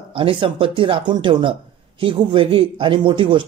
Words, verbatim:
आणि संपत्ती राखून ठेवणं ही खूप वेगळी आणि मोठी गोष्ट